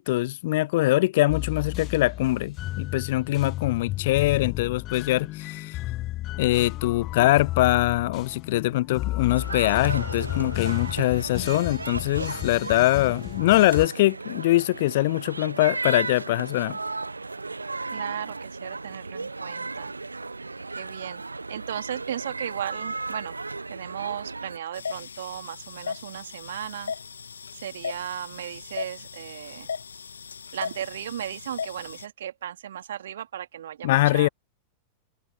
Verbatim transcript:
es muy acogedor y queda mucho más cerca que la cumbre. Y pues tiene un clima como muy chévere, entonces vos puedes llevar eh, tu carpa o si querés de pronto un hospedaje, entonces como que hay mucha de esa zona, entonces uf, la verdad, no, la verdad es que yo he visto que sale mucho plan pa- para allá, para esa zona. Claro, qué chévere tenerlo en cuenta. Qué bien. Entonces pienso que igual, bueno, tenemos planeado de pronto más o menos una semana. Sería, me dices, eh, plan de Río, me dice, aunque bueno, me dices que pase más arriba para que no haya Más arriba. mucha,